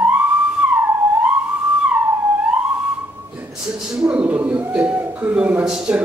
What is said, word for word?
絞ることによって空洞がちっちゃく